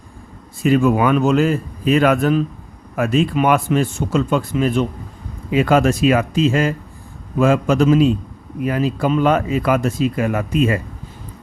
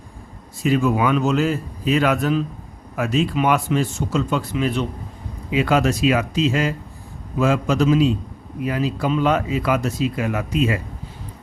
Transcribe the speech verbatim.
श्री भगवान बोले, हे राजन, अधिक मास में शुक्ल पक्ष में जो एकादशी आती है वह पद्मिनी यानी कमला एकादशी कहलाती है।